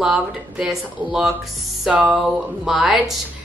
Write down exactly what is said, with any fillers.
Loved this look so much.